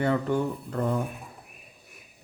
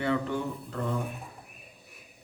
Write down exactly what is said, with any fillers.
We have to draw